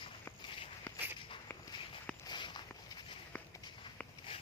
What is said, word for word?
(no speech)